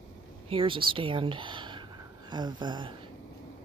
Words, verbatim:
Here's a stand of uh,